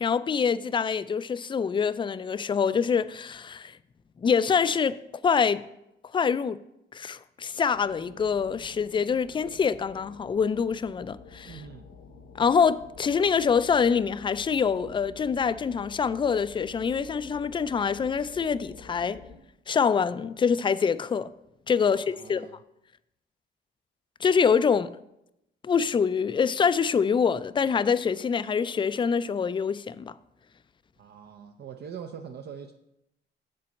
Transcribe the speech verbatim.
然后毕业季大概也就是四五月份的那个时候，就是也算是快快入夏的一个时节，就是天气也刚刚好，温度什么的。然后其实那个时候校园里面还是有呃正在正常上课的学生，因为像是他们正常来说应该是四月底才上完，就是才结课这个学期的话。就是有一种不属于，呃，算是属于我的，但是还在学期内，还是学生的时候的悠闲吧。啊，我觉得这种时候很多时候也